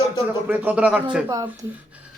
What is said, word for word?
কত টাকা কাটছে?